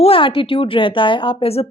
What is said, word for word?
वो एटीट्यूड रहता है, आप एज़ अ